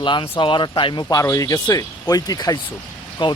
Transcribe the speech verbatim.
Lunch hour টাইমও পার হয়ে গেছে, কই কি খাইছো?